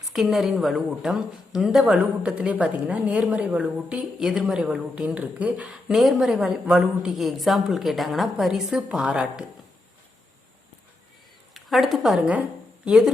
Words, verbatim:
ஸ்கின்னரின் வலுவூட்டம். இந்த வலுவூட்டத்திலே பார்த்தீங்கன்னா நேர்மறை வலுவூட்டி எதிர்மறை வலுவூட்டின்னு இருக்கு. நேர்மறை வலுவூட்டிக்கு எக்ஸாம்பிள் கேட்டாங்கன்னா பரிசு, பாராட்டு. அடுத்து பாருங்க, எதிர்